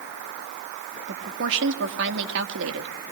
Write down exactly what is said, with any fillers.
The proportions were finely calculated.